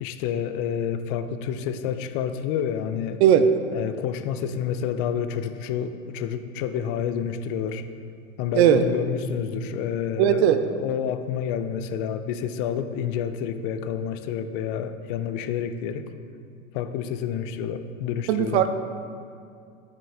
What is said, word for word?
işte e, farklı tür sesler çıkartılıyor yani Evet. e, koşma sesini mesela daha böyle çocukçu çocukça bir hale dönüştürüyorlar. Hani belki onu Evet. görmüşsünüzdür. Evet, E, evet. o aklıma geldi mesela bir sesi alıp incelterek veya kalınlaştırarak veya yanına bir şeyler ekleyerek farklı bir sese dönüştürüyorlar, Tabii dönüştürüyorlar. fark